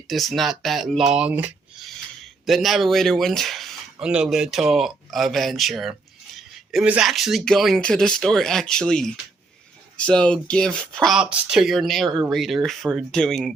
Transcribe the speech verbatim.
It's not that long. The narrator went on a little adventure. It was actually going to the store, actually. So give props to your narrator for doing